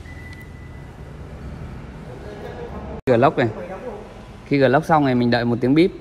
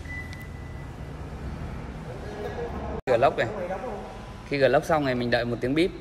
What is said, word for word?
Rửa lốc này. Khi rửa lốc xong này mình đợi một tiếng bíp.